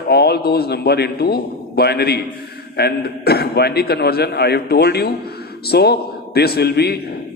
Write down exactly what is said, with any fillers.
all those number into binary, and binary conversion I have told you. So this will be